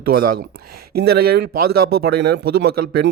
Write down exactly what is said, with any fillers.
இந்த நிகழ்வில் பாதுகாப்பு படையினர், பொதுமக்கள், பெண்